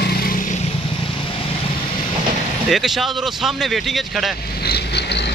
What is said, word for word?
एक शाहज़रो सामने वेटिंग खड़ा है।